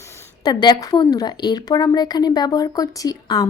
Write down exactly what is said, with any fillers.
তা দেখো বন্ধুরা, এরপর আমরা এখানে ব্যবহার করছি আম